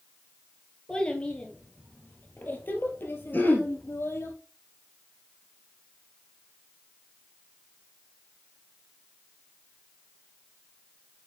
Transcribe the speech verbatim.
Hola, miren, estamos presentando